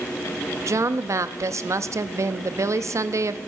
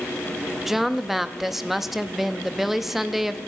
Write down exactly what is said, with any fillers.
John the Baptist must have been the Billy Sunday of